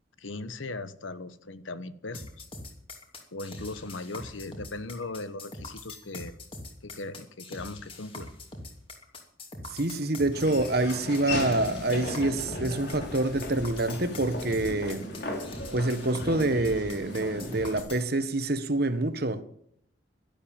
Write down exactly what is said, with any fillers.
quince hasta los treinta mil pesos, o incluso mayor, si, dependiendo de los requisitos que, que, que, que queramos que cumpla. Sí, sí, sí, de hecho ahí sí va, ahí sí es, es un factor determinante porque pues el costo de, de, de la P C sí se sube mucho.